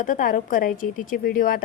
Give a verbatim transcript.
सतत आरोप करायची. तिचे व्हिडिओ आता